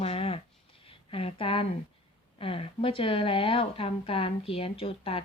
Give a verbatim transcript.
มาหากันเมื่อเจอแล้วทำการเขียนจุดตัด